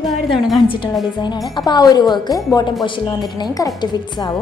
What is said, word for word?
ഒരുപാട് തവണ കാണിച്ചിട്ടുള്ള ഡിസൈനാണ്. അപ്പോൾ ആ ഒരു വർക്ക് ബോട്ടം പോർഷനിൽ വന്നിട്ടുണ്ടെങ്കിൽ കറക്റ്റ് ഫിക്സ് ആവും.